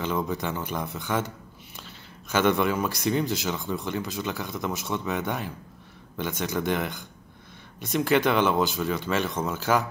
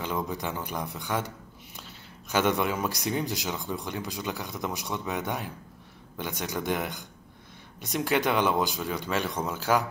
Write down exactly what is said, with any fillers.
לא בטענות לאף אחד. אחד הדברים המקסימים זה שאנחנו יכולים פשוט לקחת את המושכות בידיים ולצאת לדרך. לשים כתר על הראש ולהיות מלך או מלכה,